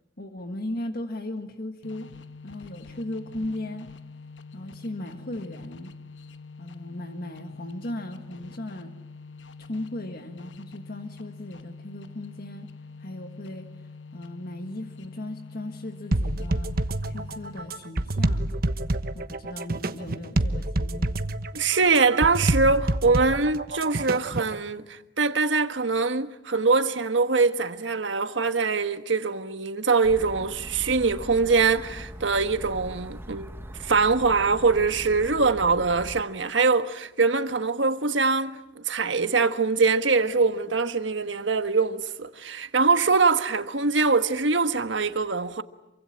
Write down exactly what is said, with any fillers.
我我们应该都还用 Q Q， 然后有 Q Q 空间，然后去买会员，呃，买买黄钻、红钻，充会员，然后去装修自己的 Q Q 空间，还有会呃买衣服装装饰自己的 Q Q 的形象。我不知道你们有没有这个经历？是耶，当时我们就是很。大大家可能很多钱都会攒下来，花在这种营造一种虚拟空间的一种嗯繁华或者是热闹的上面，还有人们可能会互相踩一下空间，这也是我们当时那个年代的用词。然后说到踩空间，我其实又想到一个文化。